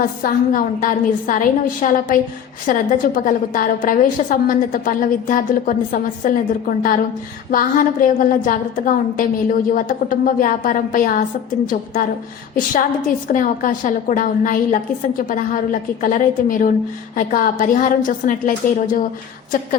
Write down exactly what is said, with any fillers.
ఉత్సాహంగా ఉంటారు. మీరు సరైన విషయాలపై శ్రద్ధ చూపగలుగుతారు. ప్రవేశ సంబంధిత పనుల విద్యార్థులు కొన్ని సమస్యలను ఎదుర్కొంటారు. వాహన ప్రయోగంలో జాగ్రత్తగా ఉంటే మేలు. యువత కుటుంబ వ్యాపారంపై ఆసక్తిని చూపుతారు. విశ్రాంతి తీసుకునే అవకాశాలు కూడా ఉన్నాయి. లక్కీ సంఖ్య పదహారు, లక్కీ కలర్ అయితే మీరు ఇక పరిహారం చూస్తున్నట్లయితే ఈరోజు చక్కగా